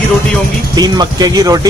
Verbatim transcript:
रोटी होंगी, तीन मक्के की रोटी।